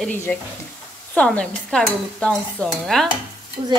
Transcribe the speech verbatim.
eriyecek. Soğanlarımız kaybolduktan sonra